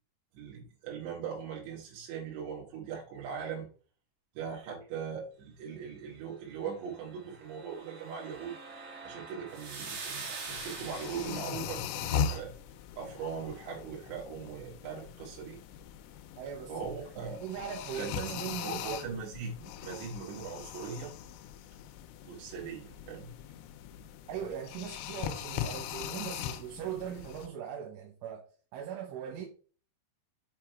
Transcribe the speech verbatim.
الألمان بقى هم الجنس السامي اللي هو المفروض يحكم العالم. ده حتى ال- ال- ال- اللي اللي واجهه كان ضده في الموضوع ده الجماعة اليهود، عشان كده كان مشكلته مع اليهود معروفة، الأفران والحرب وإحراقهم، وتعرف القصة دي. ايوه بس فهو آه، عايز اعرف هو كان الفرق مزيج بين هو هو كان مزيج مزيج ما بين العنصرية والسادية، فاهم؟ ايوه يعني في ناس كتير عنصريين بس مش بيوصلوا لدرجه تدمر العالم يعني، فعايز اعرف هو ليه